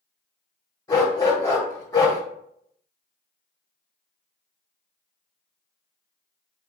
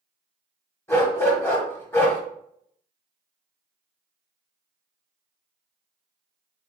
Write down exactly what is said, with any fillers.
(no speech)